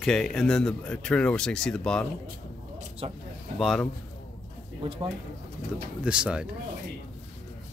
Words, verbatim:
Okay, and then the uh, turn it over so you can see the bottom. Sorry? Bottom. Which bottom? The, this side.